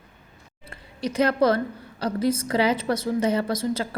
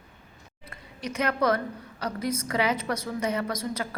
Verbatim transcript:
इथे आपण अगदी स्क्रॅचपासून दह्यापासून चक्क